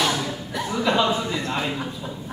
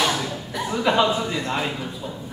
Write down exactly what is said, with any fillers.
知道自己哪里做错。